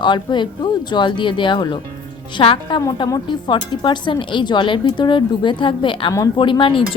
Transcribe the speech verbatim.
অল্প একটু জল দিয়ে দেওয়া হলো। শাকটা মোটামুটি ফর্টি পার্সেন্ট এই জলের ভিতরে ডুবে থাকবে, এমন পরিমাণই